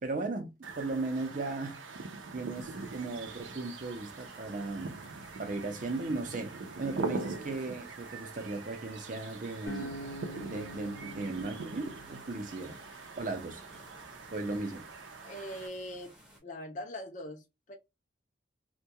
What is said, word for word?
Pero bueno, por lo menos ya tienes como otro punto de vista para, para ir haciendo y no sé. Bueno, tú me dices que, que te gustaría tu agencia de, de, de, de marketing o publicidad, o las dos, o es lo mismo. Eh, la verdad, las dos. Pues